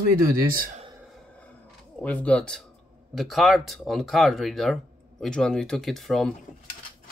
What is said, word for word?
We do this. We've got the card on card reader, which one we took it from